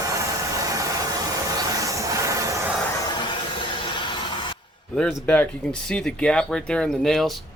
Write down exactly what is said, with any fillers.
There's the back. You can see the gap right there in the nails.